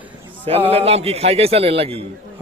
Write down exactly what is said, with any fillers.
চ্যানেলের নাম কি খাই খাই চ্যানেল নাকি?